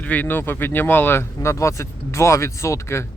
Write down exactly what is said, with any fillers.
Війну попіднімали на двадцять два відсотки